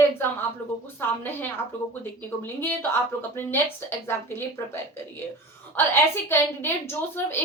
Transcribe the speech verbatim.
Exam आप लोगों को सामने है, आप लोगों को देखने को मिलेंगे, तो आप लोग अपने नेक्स्ट एग्जाम के लिए प्रिपेयर करिए। और ऐसे कैंडिडेट जो सिर्फ